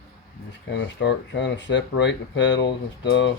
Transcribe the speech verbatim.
Just kind of start trying to separate the petals and stuff.